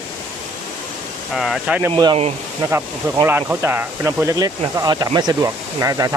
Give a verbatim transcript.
ใช้ในเมืองนะครับอำเภอของลานเขาจะเป็นอำเภอเล็กๆนะครับอาจจะไม่สะดวกนะแต่